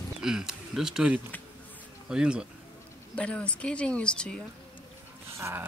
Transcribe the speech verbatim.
Mm. The story. How you doing? But I was getting used to you. Ah,